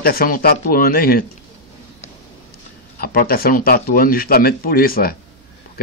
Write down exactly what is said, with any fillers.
A proteção não está atuando, hein, gente? A proteção não está atuando justamente por isso, é.